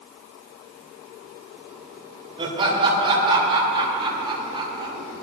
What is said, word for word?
Ha ha ha ha!